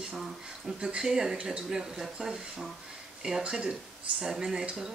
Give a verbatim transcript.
Enfin, on peut créer avec la douleur, la preuve, enfin, et après de, ça amène à être heureux.